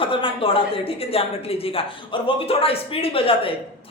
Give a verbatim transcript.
खतरनाक दौड़ाते हैं, ठीक है, ध्यान रख लीजिएगा। और वो भी थोड़ा स्पीड ही बजाते हैं,